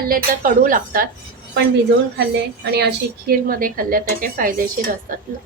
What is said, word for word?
खाल्ले तर कडू लागतात, पण भिजवून खाल्ले आणि अशी खीरमध्ये खाल्ले तर ते फायदेशीर असतात.